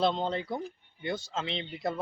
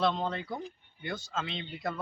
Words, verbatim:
আসসালামু আলাইকুম ভিউয়ার্স, আমি বিকাল